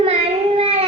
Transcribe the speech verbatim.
மண்